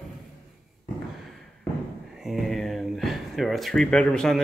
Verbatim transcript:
And there are three bedrooms on this.